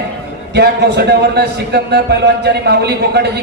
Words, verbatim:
त्या कोसड्यावरनं सिकंदर पैलवानची आणि माऊली कोकाटेची